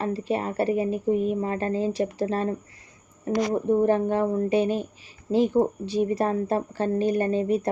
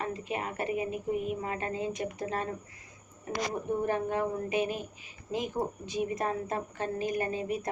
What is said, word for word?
అందుకే ఆఖరిగా నీకు ఈ మాట నేను చెప్తున్నాను. నువ్వు దూరంగా ఉంటేనే నీకు జీవితాంతం కన్నీళ్ళు అనేవి